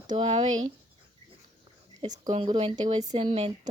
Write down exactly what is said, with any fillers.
આવે es congruente con el segmento